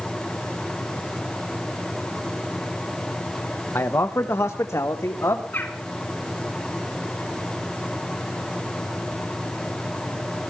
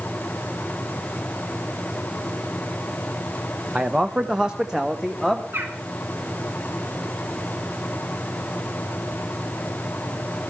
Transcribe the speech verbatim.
I have offered the hospitality of